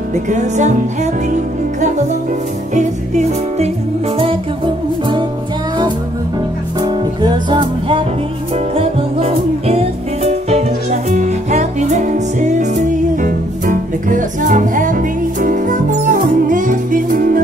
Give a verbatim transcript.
Because I'm happy, clap along if you feel like a room without a room. Because I'm happy, clap along if you feel like happiness is to you. Because I'm happy, clap along if you know